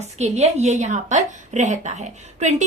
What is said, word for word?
के लिए ये यहाँ पर रहता है। ट्वेंटी